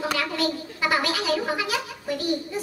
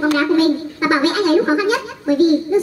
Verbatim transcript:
bóng đá của mình và bảo vệ anh ấy lúc khó khăn nhất, bởi vì